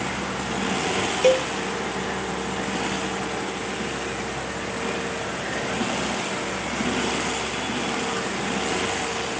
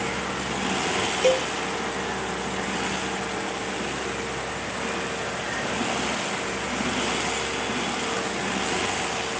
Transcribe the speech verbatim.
(no speech)